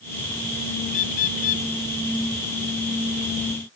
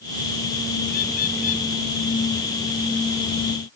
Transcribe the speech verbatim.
(no speech)